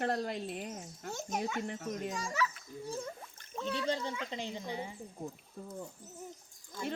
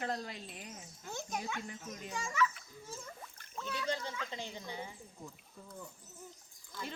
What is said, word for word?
ಮಕ್ಕಳಲ್ವಾ ಇಲ್ಲಿ ನೀವು ತಿನ್ನಕ್ಕೆ ಹಿಡಿಯಲ್ಲ ಹಿಡಿಬಾರ್ದು ಅಂತ ಕಣೆ ಇದನ್ನ ಗೊತ್ತು.